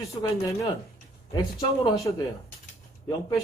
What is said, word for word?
수가 있냐면 x점으로 하셔도 돼요. 영 빼